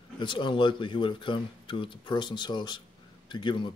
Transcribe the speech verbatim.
It's unlikely he would have come to the person's house to give him a